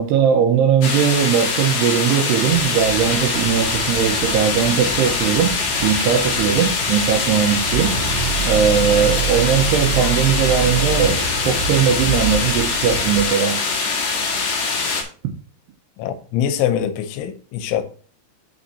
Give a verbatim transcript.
Hatta ondan önce başka bir bölümde okuyordum. Gaziantep Üniversitesi'nde işte Gaziantep'te okuyordum. İnşaat okuyordum. İnşaat mühendisliği. Ee, ondan sonra pandemi zamanında çok sevmediğim yerlerden geçiş yaptım mesela. Ha, niye sevmedin peki inşaat?